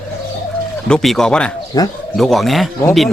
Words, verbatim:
ดกปีกออกป่ะน่ะดกออกเนี้ยดิน